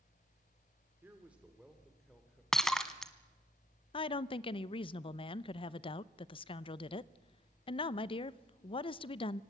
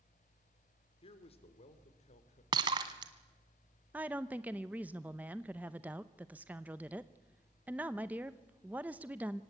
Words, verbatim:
I don't think any reasonable man could have a doubt that the scoundrel did it. And now, my dear, what is to be done?